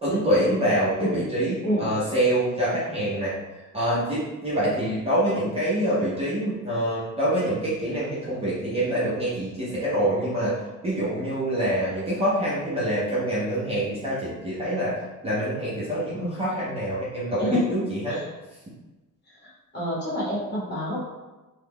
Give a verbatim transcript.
ứng tuyển vào cái vị trí, Ừm. ờ, sale cho khách hàng nè. Ờ, như như vậy thì đối với những cái, ơ, vị trí, ờ, đối với những cái kỹ năng, cái công việc thì em đã được nghe chị chia sẻ rồi, nhưng mà ví dụ như là những cái khó khăn khi mà làm trong ngành ngân hàng thì sao chị? Chị thấy là làm ngân hàng thì sẽ có những cái khó khăn nào? Em cần phải biết trước chị ha. Ờ, chắc là em đọc báo.